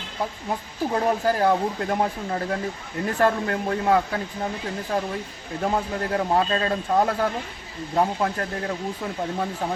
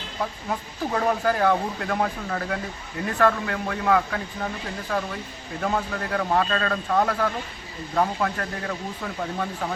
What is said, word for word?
మస్తు గొడవలు సార్. ఆ ఊరు పెద్ద మనుషులను అడగండి, ఎన్నిసార్లు మేము పోయి మా అక్కని ఇచ్చినందుకు ఎన్నిసార్లు పోయి పెద్ద మనుషుల దగ్గర మాట్లాడడం చాలాసార్లు, గ్రామ పంచాయతీ దగ్గర కూర్చొని పది మంది